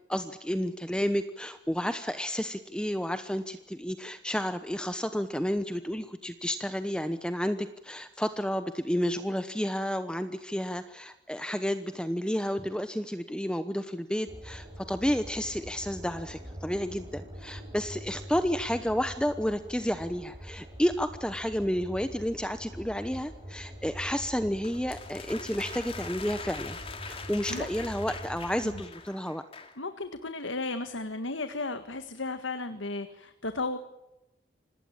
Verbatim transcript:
قصدِك إيه من كلامِك، وعارفة إحساسِك إيه، وعارفة أنتِ بتبقي شاعرة بإيه، خاصةً كمان أنتِ بتقولي كنتِ بتشتغلي، يعني كان عندِك فترة بتبقي مشغولة فيها وعندِك فيها آآ حاجات بتعمليها، ودلوقتي أنتِ بتقولي موجودة في البيت، فطبيعي تحسي الإحساس ده على فكرة، طبيعي جدًا. بس اختاري حاجة واحدة وركّزي عليها. إيه أكتر حاجة من الهوايات اللي أنتِ قعدتِ تقولي عليها آآ حاسة إن هي آآ أنتِ محتاجة تعمليها فعلًا، ومش لاقية لها وقت أو عايزة تضبطي لها وقت؟ ممكن تكون القراية مثلًا، لإن هي فيها باحس فيها فعلًا بتطوّر